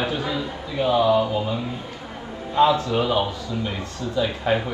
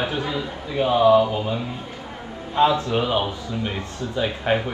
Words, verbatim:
就是这个我们阿哲老师每次在开会